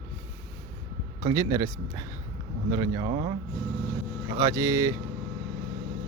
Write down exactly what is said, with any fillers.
강진 내렸습니다. 오늘은요 바가지